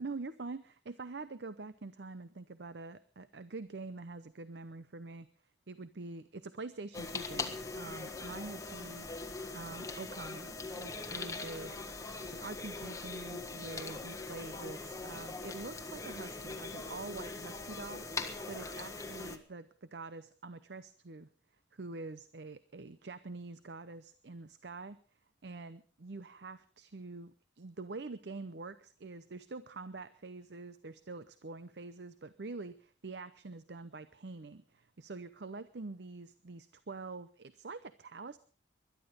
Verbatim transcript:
No, you're fine. If I had to go back in time and think about a, a, a good game that has a good memory for me, it would be, it's a PlayStation two game. Um, mine would be um, Okami. It's really good. It's an R P G where you play this, um, it looks like a husky, like an all-white husky dog, but it's actually the, the goddess Amaterasu, who is a, a Japanese goddess in the sky. And you have to, the way the game works is there's still combat phases, there's still exploring phases, but really the action is done by painting. So you're collecting these these twelve, it's like a talis,